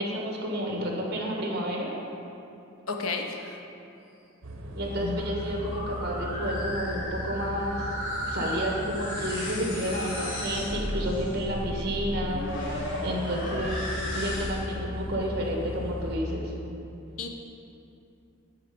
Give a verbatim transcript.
Estamos como entrando apenas a primavera. Ok. Y entonces pues ya he sido como capaz de poder como un poco más salir así como tú dices, gente, incluso gente en la piscina. Entonces siento un ambiente un poco diferente como tú dices. Y